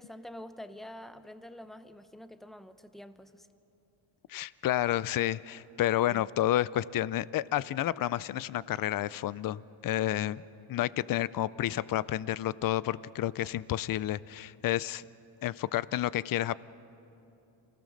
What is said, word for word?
interesante, me gustaría aprenderlo más. Imagino que toma mucho tiempo, eso sí. Claro, sí, pero bueno, todo es cuestión de... eh, al final la programación es una carrera de fondo. Eh, no hay que tener como prisa por aprenderlo todo porque creo que es imposible. Es enfocarte en lo que quieres